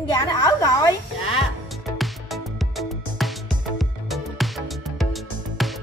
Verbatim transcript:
Dạ nó ở rồi. Dạ.